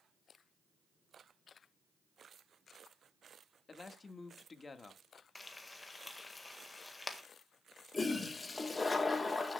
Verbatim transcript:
At last he moved to get up.